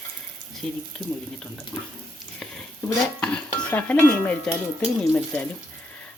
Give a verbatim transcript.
ശരിക്കും മുരിഞ്ഞിട്ടുണ്ട്. ഇവിടെ സകല മീൻ മേടിച്ചാലും ഒത്തിരി മീൻ മേടിച്ചാലും